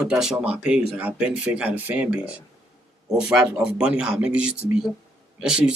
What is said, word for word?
put that shit on my page. Like, I been fake had a fan base. Off rap, off Bunny Hop. Niggas used to be... That shit used to